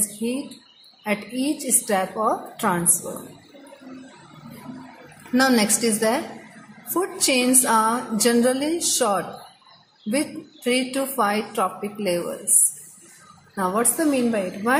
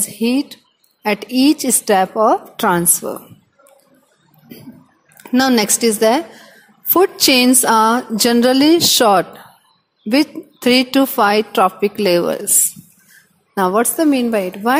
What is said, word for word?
heat at each step of transfer. Now next is the food chains are generally short with three to five trophic levels. Now what's the mean by it? Why